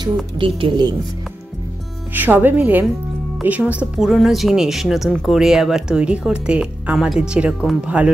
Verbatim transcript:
two detailings সবে মিলে এই সমস্ত পুরনো জিনিস নতুন করে আবার তৈরি করতে আমাদের যেরকম ভালো